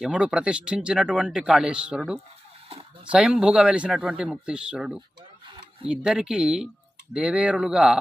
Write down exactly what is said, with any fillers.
యముడు ప్రతిష్ఠించినటువంటి కాళేశ్వరుడు, స్వయంభూగా వెలిసినటువంటి ముక్తీశ్వరుడు, ఇద్దరికి దేవేరులుగా